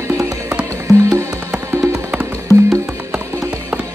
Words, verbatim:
(no speech)